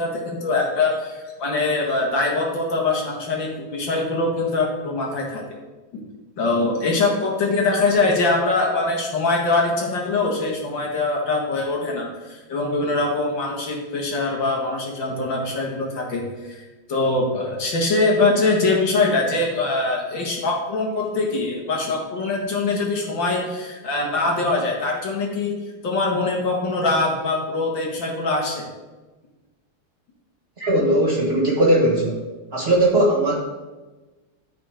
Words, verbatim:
কিন্তু একটা মানে দায়বদ্ধতা বা সাংসারিক বিষয়গুলো কিন্তু একটু মাথায় থাকে। তো এইসব করতে গিয়ে দেখা যায় যে আমরা মানে সময় দেওয়ার ইচ্ছা থাকলেও সেই সময় দেওয়াটা হয়ে ওঠে না, এবং বিভিন্ন রকম মানসিক প্রেশার বা মানসিক যন্ত্রণা বিষয়গুলো থাকে। তো শেষে হচ্ছে যে বিষয়টা যে এই শখ পূরণ করতে গিয়ে বা শখ পূরণের জন্য যদি সময় না দেওয়া যায়, তার জন্য কি তোমার মনে কখনো রাগ বা ক্রোধ এই বিষয়গুলো আসে? হ্যাঁ বন্ধু, অবশ্যই তুমি ঠিক কথাই বলছো। আসলে দেখো আমার